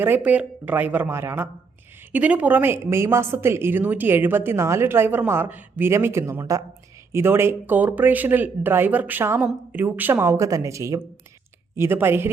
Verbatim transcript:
ഏറെ പേർ ഡ്രൈവർമാരാണ്. ഇതിനു പുറമെ മെയ് മാസത്തിൽ ഇരുന്നൂറ്റി എഴുപത്തി നാല് ഡ്രൈവർമാർ വിരമിക്കുന്നുമുണ്ട്. ഇതോടെ കോർപ്പറേഷനിൽ ഡ്രൈവർ ക്ഷാമം രൂക്ഷമാവുക തന്നെ ചെയ്യും. ഇത് പരിഹരി